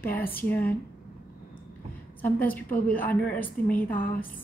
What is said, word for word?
patient. Sometimes people will underestimate us.